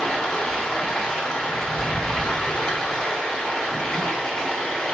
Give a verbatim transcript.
(no speech)